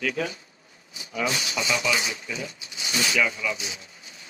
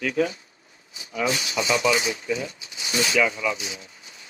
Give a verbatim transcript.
ठीक है, अब खाता पर देखते हैं इसमें क्या खराबी है।